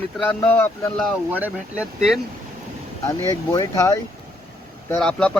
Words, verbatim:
मित्रांनो आपल्याला वडे भेटले तीन आणि एक बोईट आहे. तर आपला